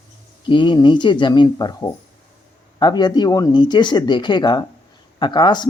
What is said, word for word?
कि नीचे ज़मीन पर हो। अब यदि वो नीचे से देखेगा, आकाश